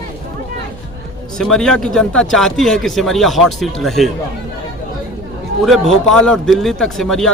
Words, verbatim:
सिमरिया की जनता चाहती है कि सिमरिया हॉट सीट रहे। पूरे भोपाल और दिल्ली तक सिमरिया